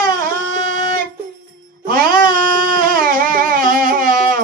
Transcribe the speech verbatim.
(no speech)